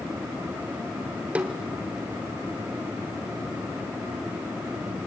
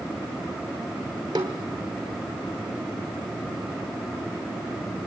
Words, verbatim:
(no speech)